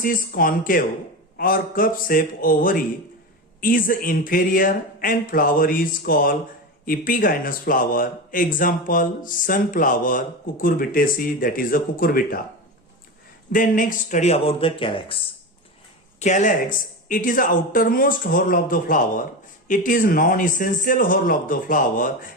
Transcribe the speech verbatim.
is concave or cup-shaped ovary is inferior and flower is called epigynous flower. Example, sunflower, cucurbitaceae, that is a cucurbita. Then next study about the calyx. Calyx, it is the outermost whorl of the flower. It is non-essential whorl of the flower